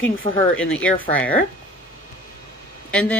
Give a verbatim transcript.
cooking for her in the air fryer. And then